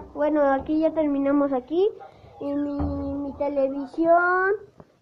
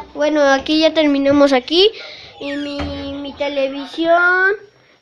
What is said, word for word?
Bueno, aquí ya terminamos aquí. Y mi, mi televisión,